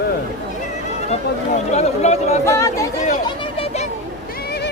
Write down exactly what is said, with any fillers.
올라가지 마세요.